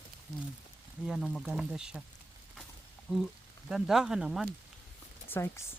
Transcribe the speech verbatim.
Hmm. Ayan o, maganda siya. Uh, dandahan naman. Sykes.